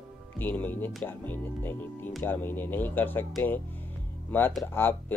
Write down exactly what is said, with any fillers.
तीन महीने चार महीने नहीं तीन चार महीने नहीं कर सकते हैं। मात्र आप